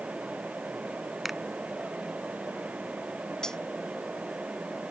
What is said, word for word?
(no speech)